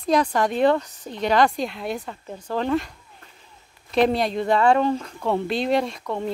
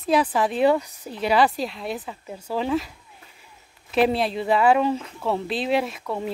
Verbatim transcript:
Gracias a Dios y gracias a esas personas que me ayudaron con víveres, con mi